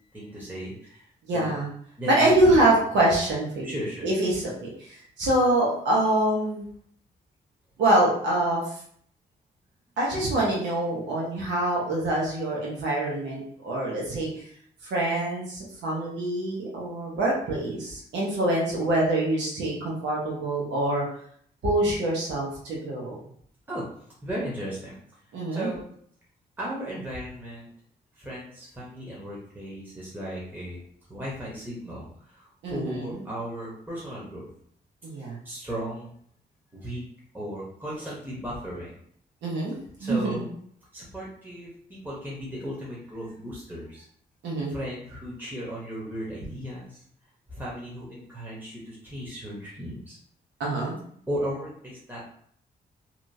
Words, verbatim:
thing to say. So Yeah. But I do definitely, have question for you, sure, sure. if it's okay. So, um, well, uh, f- I just want to know on how does your environment, or let's say friends, family, or workplace influence whether you stay comfortable or push yourself to grow? Oh, very interesting. Mm-hmm. So our environment, friends, family, and workplace is like a Wi-Fi signal for Mm-hmm. our personal growth. Yeah. Strong, weak, or constantly buffering. Mm-hmm. So, supportive people can be the ultimate growth boosters. Mm-hmm. Friend who cheer on your weird ideas, family who encourage you to chase your dreams, Uh-huh. or a workplace that